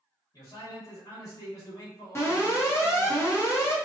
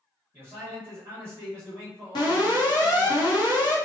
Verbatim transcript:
Your silence is honesty, Mister Wink, for all.